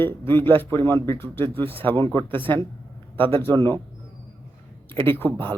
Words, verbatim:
দুই গ্লাস পরিমাণ বিটরুটের জুস সেবন করতেছেন তাদের জন্য এটি খুব ভালো।